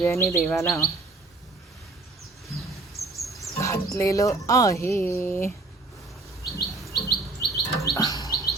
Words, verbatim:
यांनी देवाला घातलेलं आहे.